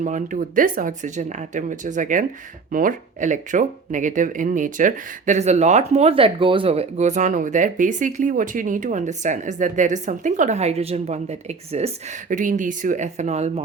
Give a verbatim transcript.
bond to this oxygen atom, which is again more electronegative in nature. There is a lot more that goes over, goes on over there. Basically, what you need to understand is that there is something called a hydrogen bond that exists between these two ethanol molecules.